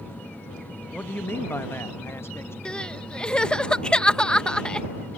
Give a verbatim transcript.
What do you mean by that? I asked Dexter. God!